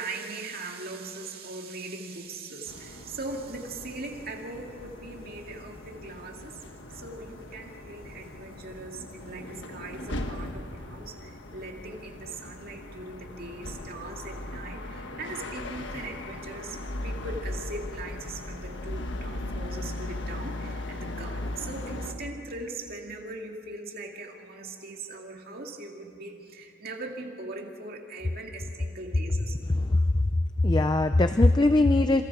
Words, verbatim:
tiny ham houses or reading books. So the ceiling above would be made of the glasses, so you can feel adventurous in like the skies are part of the house, letting in the sunlight during the day, stars at night. And speaking of an adventurous, we could uh, zip lines from the two top houses to the town and the garden. So instant thrills whenever you feels like a honesty is our house, you would be never be boring for even a single day. Yeah, definitely we need it